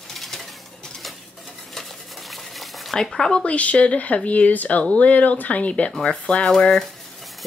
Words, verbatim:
I probably should have used a little tiny bit more flour.